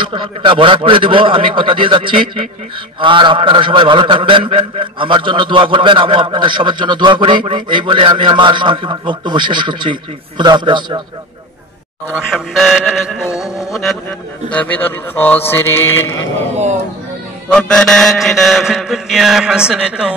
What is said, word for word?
এটা ভরাট করে দিব, আমি কথা দিয়ে যাচ্ছি। আর আপনারা সবাই ভালো থাকবেন, আমার জন্য দোয়া করবেন, আমি আপনাদের সবার জন্য দোয়া করি। এই বলে আমি আমার সংক্ষিপ্ত বক্তব্য শেষ করছি। খুদা হাফেজ। ربنا آتنا في الدنيا حسنة